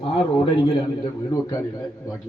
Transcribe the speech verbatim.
ആ റോഡരികിലാണ് എൻ്റെ വീട് വെക്കാനുള്ള ബാക്കി.